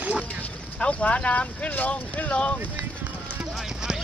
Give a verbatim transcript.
เท้าขวานำขึ้นลงขึ้นลง